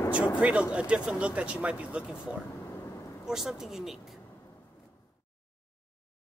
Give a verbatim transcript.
to create a, a different look that you might be looking for, or something unique.